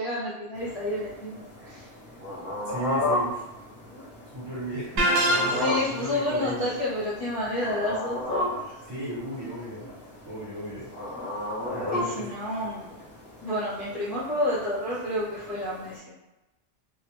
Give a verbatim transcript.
Nice, ayun. Sí, sí. Súper bien. Sí, puso por notar que pero qué manera de dar susto. Sí, uy, obvio. Obvio, obvio. Y si no. Bueno, mi primer juego de terror creo que fue la Amnesia.